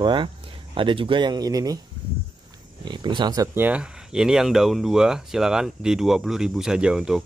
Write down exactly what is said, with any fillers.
Ada juga yang ini nih, ini pink sunsetnya. Ini yang daun dua, silakan di dua puluh ribu saja untuk